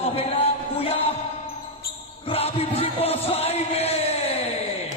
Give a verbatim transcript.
Oke, Buya, Rabi Bisi Posaime.